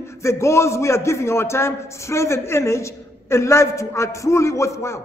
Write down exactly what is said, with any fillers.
the goals we are giving our time, strength and energy and life to are truly worthwhile.